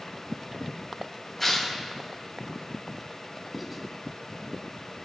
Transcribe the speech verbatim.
(no speech)